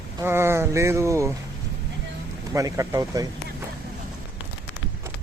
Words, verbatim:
లేదు money cut అవుతాయి.